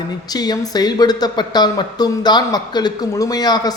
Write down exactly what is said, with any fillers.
நிச்சயம் செயல்படுத்தப்பட்டால் மட்டும்தான் மக்களுக்கு முழுமையாக